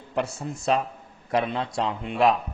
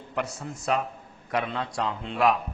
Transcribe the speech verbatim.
प्रशंसा करना चाहूँगा।